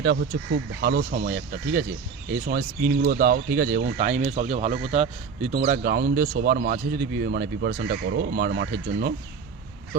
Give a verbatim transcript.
এটা হচ্ছে খুব ভালো সময় একটা, ঠিক আছে। এই সময় স্পিনগুলো দাও, ঠিক আছে। এবং টাইমে সবচেয়ে ভালো কথা, যদি তোমরা গ্রাউন্ডে সবার মাঝে যদি মানে প্রিপারেশনটা করো মাঠের জন্য, তো